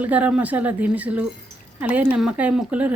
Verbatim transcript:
గరం మసాలా దినుసులు, అలాగే నిమ్మకాయ ముక్కలు